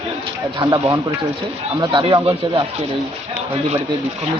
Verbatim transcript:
ঝান্ডা বহন করে চলছে। আমরা তারই অঙ্গ হিসেবে আজকের এই হলদিবাড়িতে বিক্ষোভ